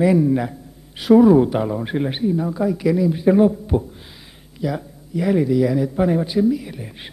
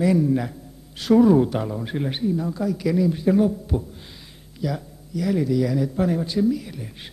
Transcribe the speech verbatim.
mennä surutaloon, sillä siinä on kaikkien ihmisten loppu. Ja jäljelle jääneet panevat sen mieleensä.